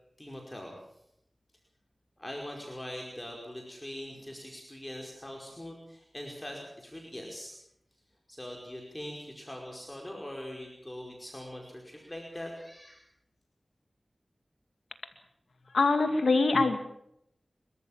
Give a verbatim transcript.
Timotel. I want to ride the bullet train just to experience how smooth and fast it really is. So, do you think you travel solo or you go with someone for a trip like that? Honestly, I